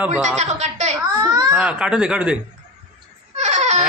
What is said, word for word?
हा काढू दे काढू दे